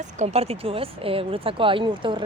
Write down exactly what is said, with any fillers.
Konpartitu ez, e, guretzako hain urte